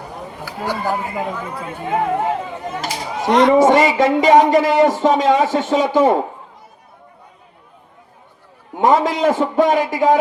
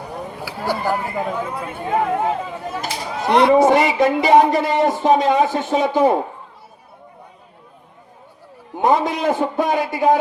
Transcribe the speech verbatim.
శ్రీ గండి ఆంజనేయ స్వామి ఆశీస్సులతో మామిళ్ళ సుబ్బారెడ్డి గారు